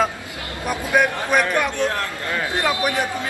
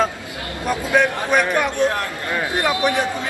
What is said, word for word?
kwa kuwekewa mpira kwenye kumi